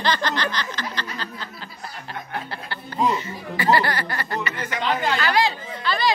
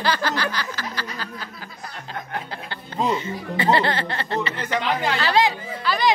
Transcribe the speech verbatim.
Bu, bu, bu. A ver, a ver.